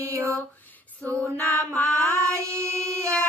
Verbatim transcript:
सोना माई